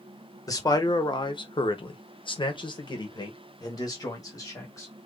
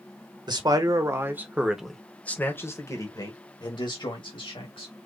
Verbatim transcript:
The spider arrives hurriedly, snatches the giddy pate, and disjoints his shanks.